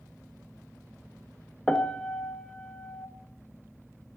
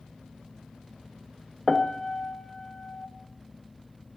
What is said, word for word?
(no speech)